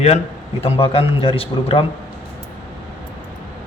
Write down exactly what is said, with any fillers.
Kemudian ditambahkan jari sepuluh gram.